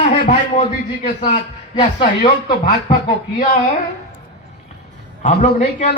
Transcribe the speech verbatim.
है भाई मोदी जी के साथ या सहयोग तो भाजपा को किया है, हम लोग नहीं कहना।